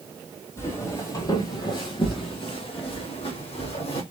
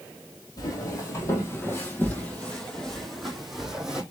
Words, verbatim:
(no speech)